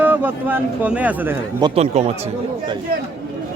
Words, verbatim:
বর্তমান কমে আছে দেখা যায়, বর্তমান কম আছে তাই।